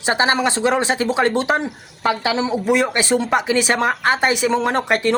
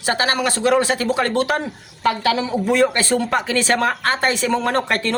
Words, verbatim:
Sa tanang mga sugarol sa tibuok kalibutan, pagtanom og buyo kay sumpa kini sa mga atay sa imong manok kay